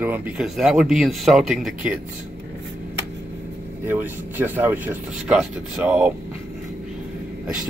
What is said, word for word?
because that would be insulting the kids. It was just, I was just disgusted, so I still